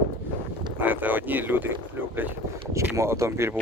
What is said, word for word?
Знаєте, одні люди люблять, щоб автомобіль був